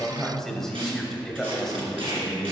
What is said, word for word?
Sometimes it is easier to pick up S E O, maybe